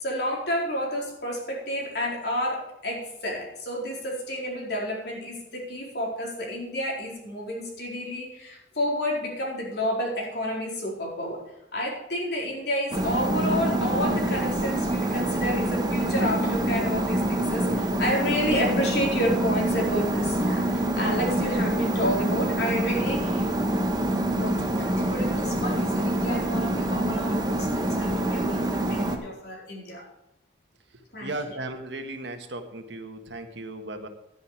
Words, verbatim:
So long-term growth is perspective and are excellent. So this sustainable development is the key focus. The India is moving steadily forward, become the global economy superpower. I think the India is overall all the concerns we consider is a future outlook and all these things. Is- I really appreciate your comments about this. Alex, you have been talking about. I really want to contribute this one is the India economy overall concerns and development of uh, India. Thank Yeah, you. Sam, really nice talking to you. Thank you. Bye bye.